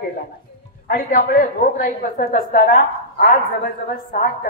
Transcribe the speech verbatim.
आणि त्यामुळे रोगराई पसरत असताना आज जवळजवळ साठ